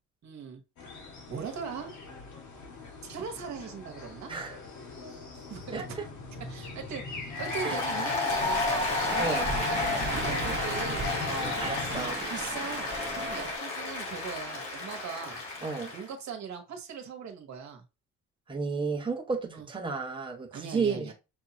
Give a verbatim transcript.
음. 뭐라더라? 살아 살아 해준다 그랬나? 하여튼 하여튼 하여튼 네. 비싼 사진은 그거야. 엄마가 어. 용각산이랑 화스를 사오라는 거야. 아니 한국 것도 어. 좋잖아. 그 아니 아니 굳이 아니야.